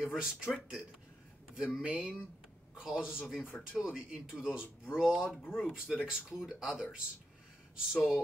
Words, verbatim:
They've restricted the main causes of infertility into those broad groups that exclude others. So